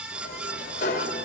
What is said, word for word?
(no speech)